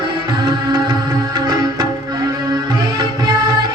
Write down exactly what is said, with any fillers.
(no speech)